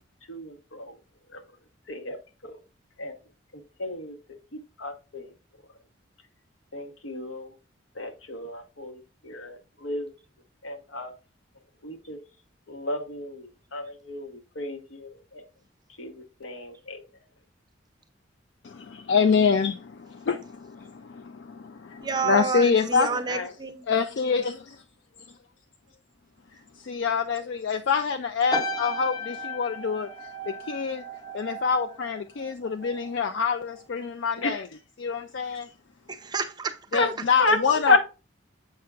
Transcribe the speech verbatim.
to and fro, wherever they have to go, and continue to keep us safe, Lord. Thank you that your Holy Spirit lives within us. We just love you, we honor you, we praise you. In Jesus' name, amen. Amen. Now Y'all, see if see I y'all next week. uh, see if, see y'all next week. If I hadn't asked I Hope did she want to do it, the kids, and if I were praying, the kids would have been in here hollering, screaming my name. See what I'm saying? That not one of